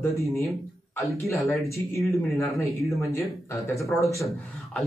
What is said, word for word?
पद्धतीने alkyl हॅलाइडची yield मिळणार नाही. यील्ड म्हणजे त्याचं प्रोडक्शन.